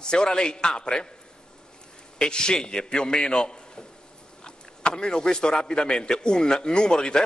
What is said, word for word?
Se ora lei apre e sceglie più o meno, almeno questo rapidamente, un numero di telefono,